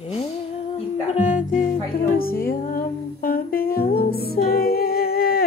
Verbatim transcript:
Итак, поем.